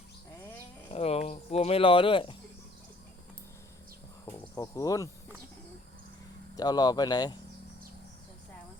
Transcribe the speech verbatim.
โอ้กลัวไม่รอด้วยโอ้พอคุณจะเอารอไปไหนสาวๆมา